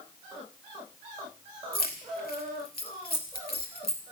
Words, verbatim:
(no speech)